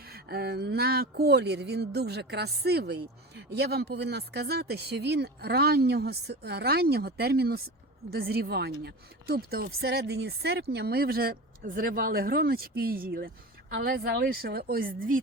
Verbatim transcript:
На колір він дуже красивий. Я вам повинна сказати, що він раннього, раннього терміну дозрівання. Тобто всередині серпня ми вже зривали гроночки і їли. Але залишили ось дві